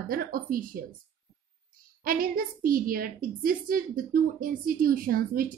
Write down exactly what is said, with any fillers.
other officials. And in this period existed the two institutions which